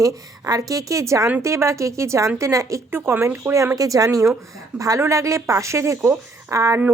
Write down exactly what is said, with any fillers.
আর কে কে জানতে বা কে কে জানতে না একটু কমেন্ট করে আমাকে জানিও। ভালো লাগলে পাশে থেকো। আর